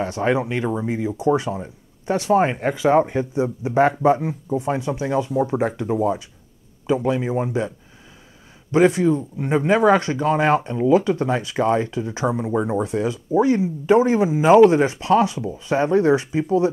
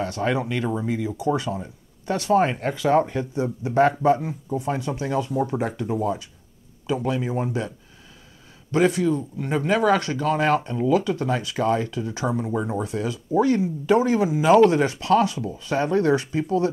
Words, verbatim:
so I don't need a remedial course on it. That's fine. X out, hit the, the back button, go find something else more productive to watch. Don't blame you one bit. But if you have never actually gone out and looked at the night sky to determine where north is, or you don't even know that it's possible, sadly, there's people that